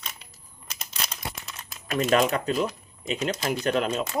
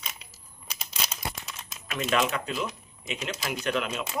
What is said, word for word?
আমি ডাল কাটিলোঁ এইখিনি ফাংগিচাইডত আমি